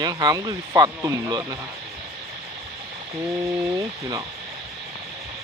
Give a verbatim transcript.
ยังหามก็ฝาดตุ่มเลยนะครับโอ้พี่น้อง